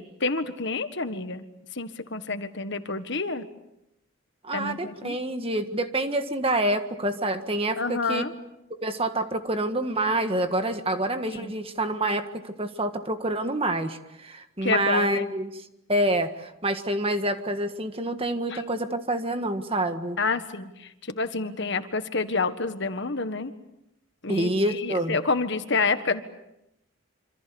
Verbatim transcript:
Tem muito cliente, amiga? Sim, você consegue atender por dia? É Ah, muito. depende. Depende assim da época, sabe? Tem época que Aham. o pessoal tá procurando mais. Agora, agora mesmo a gente está numa época que o pessoal tá procurando mais. Que é bom, né? Mas é, mas tem umas épocas assim que não tem muita coisa para fazer, não, sabe? Ah, sim. Tipo assim, tem épocas que é de altas demandas, né? E, e, Isso. como disse, tem a época.